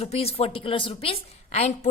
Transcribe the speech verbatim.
rupees forty crores rupees and